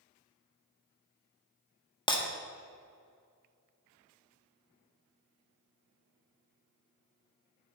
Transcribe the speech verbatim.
(no speech)